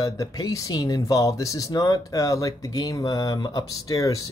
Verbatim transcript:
Uh, the pacing involved, this is not uh, like the game um, upstairs